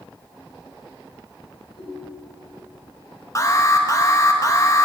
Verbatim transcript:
(no speech)